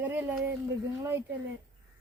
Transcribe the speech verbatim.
മൃഗങ്ങളായിട്ടല്ലേ